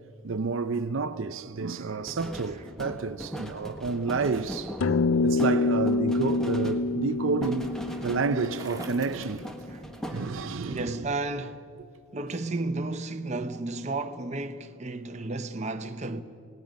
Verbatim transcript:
The more we notice these uh, subtle patterns in our own lives, it's like uh, deco- uh, decoding the language of connection. Yes, and noticing those signals does not make it less magical.